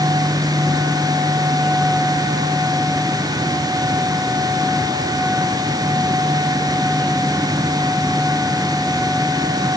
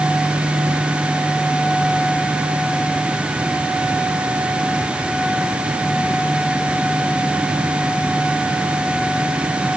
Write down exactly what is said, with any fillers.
(no speech)